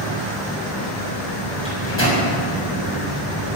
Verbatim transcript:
(no speech)